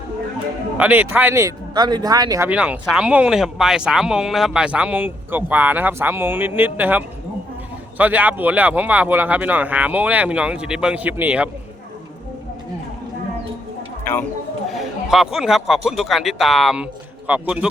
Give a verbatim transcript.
อันนี้ท้ายนี่ตอนนี้ท้ายนี่ครับพี่น้องสามโมงนะครับบ่ายสามโมงนะครับบ่ายสามโมงกว่านะครับสามโมงนิดๆนะครับซอยจะอัพโหลดแล้วผมว่าพวกเราครับพี่น้องหาโมงแรกพี่น้องจะได้เบิ้งคลิปนี้ครับเอาขอบคุณครับขอบคุณทุกการติดตามขอบคุณทุก